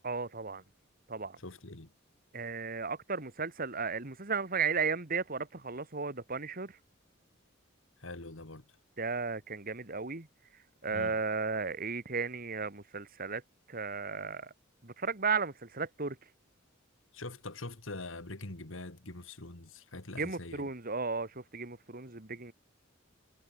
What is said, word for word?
اه طبعا. طبعا. شفت ايه؟ آه، اكتر مسلسل آه، المسلسل اللي انا بتفرج عليه الايام ديت وقربت اخلصه هو ذا بانشر. حلو ده برضه. ده كان جامد قوي. امم. آه، ايه تاني آه، مسلسلات. آه، بتفرج بقى على مسلسلات تركي. شفت طب شفت بريكنج باد، جيم اوف ثرونز، الحاجات جيم اوف الاساسيه دي. ثرونز اه اه شفت جيم اوف ثرونز بريكنج.